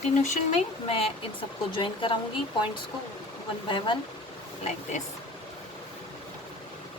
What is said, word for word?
Continuation में मैं इन सबको ज्वाइन कराऊंगी पॉइंट्स को one by one like this.